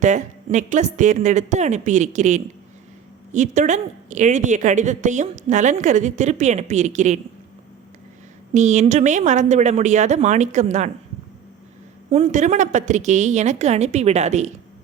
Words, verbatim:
Necklace தேர்ந்தெடுத்து அனுப்பியிருக்கிறேன். இத்துடன் எழுதிய கடிதத்தையும் நலன் கருதி திருப்பி அனுப்பியிருக்கிறேன். நீ என்றுமே மறந்துவிட முடியாத மாணிக்கம்தான். உன் திருமண பத்திரிகையை எனக்கு அனுப்பிவிடாதே.